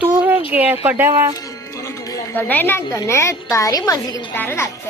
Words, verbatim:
તું હું કે કઢાવા કઢાઈ નાખ ને તારી મરજી તારે નાખશે.